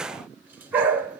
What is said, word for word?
(no speech)